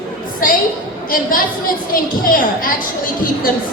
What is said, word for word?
Safe investments in care actually keep them